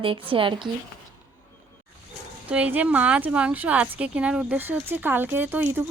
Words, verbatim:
দেখছে আর কি। তো এই যে মাছ মাংস আজকে কেনার উদ্দেশ্য হচ্ছে কালকে তো ঈদ